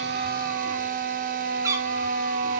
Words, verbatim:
(no speech)